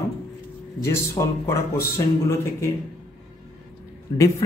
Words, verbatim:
যে সলভ করা কোশ্চেনগুলো থেকে ডিফারেন্ট